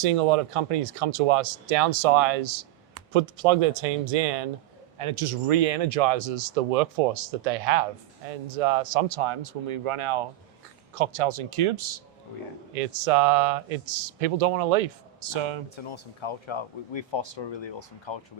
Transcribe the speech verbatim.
Seeing a lot of companies come to us, downsize, put plug their teams in, and it just re-energizes the workforce that they have. And uh, sometimes when we run our cocktails and cubes, oh, yeah. it's uh, it's people don't want to leave. So it's an awesome culture. We, we foster a really awesome culture.